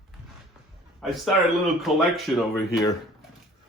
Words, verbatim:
I started a little collection over here